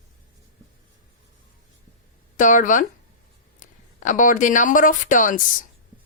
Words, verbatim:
Third one, about the number of turns